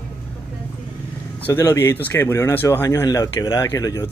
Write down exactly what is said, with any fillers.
Esos de los viejitos que murieron hace dos años en la quebrada que lo yo